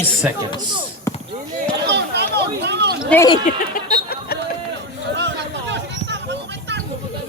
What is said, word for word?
seconds.